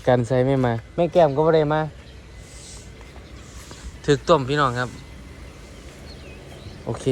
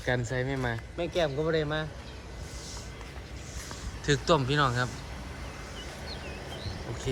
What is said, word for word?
การใส่ไม่มาแม่แก้มก็ไม่ได้มาถึกต้มพี่น้องครับโอเค